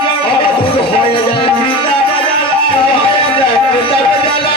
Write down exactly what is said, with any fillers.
হয়ে যায়